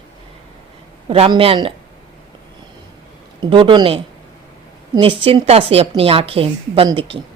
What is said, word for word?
राम्या डोडो ने निश्चिंता से अपनी आंखें बंद की।